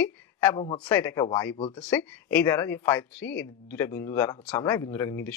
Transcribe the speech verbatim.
এবং হচ্ছে এটাকে y বলতেছি। এই দ্বারা যে ফাইভ থ্রি এই দুটো বিন্দু দ্বারা হচ্ছে আমরা এই বিন্দুটাকে নির্দেশ